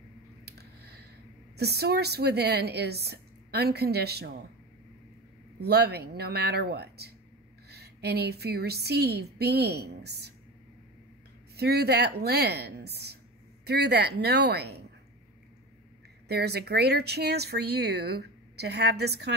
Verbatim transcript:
The source within is unconditional, loving no matter what. And if you receive beings through that lens, through that knowing, there is a greater chance for you to have this kind